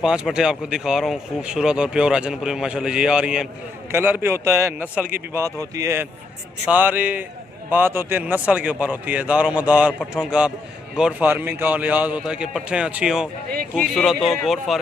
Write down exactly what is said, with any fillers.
पांच पट्टे आपको दिखा रहा हूँ, खूबसूरत और प्योर राजनपुरी में माशाल्लाह ये आ रही हैं। कलर भी होता है, नस्ल की भी बात होती है, सारे बात होती है नस्ल के ऊपर होती है। दारो मदार पट्ठों का गोड फार्मिंग का लिहाज होता है कि पट्ठें अच्छी हों, खूबसूरत हो, गोड फार्मिंग